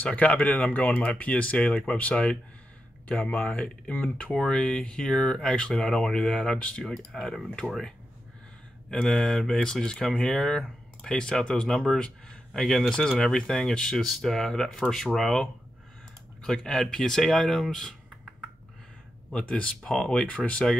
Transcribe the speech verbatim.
So I copied it and I'm going to my P S A like website. Got my inventory here. Actually, no, I don't want to do that. I'll just do like add inventory. And then basically just come here, paste out those numbers. Again, this isn't everything. It's just uh, that first row. Click add P S A items. Let this wait for a second.